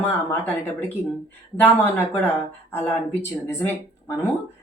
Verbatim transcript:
ఆ మాట అనేటప్పటికీ దామాను నాకు కూడా అలా అనిపించింది. నిజమే, మనము